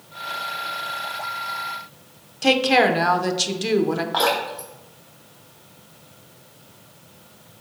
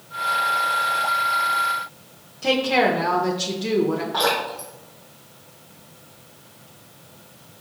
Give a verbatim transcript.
Take care now that you do what I...